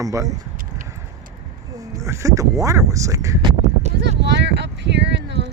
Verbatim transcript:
But I think the water was like... Was it water up here in the...